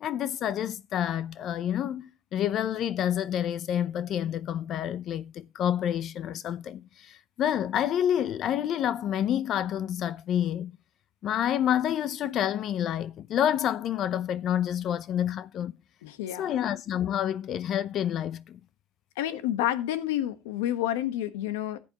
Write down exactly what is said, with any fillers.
And this suggests that uh, you know rivalry doesn't erase the empathy and the compare like the cooperation or something. Well, I really I really love many cartoons that way. My mother used to tell me like learn something out of it, not just watching the cartoon. So Yeah. yeah, somehow it, it helped in life too. I mean, back then we we weren't you, you know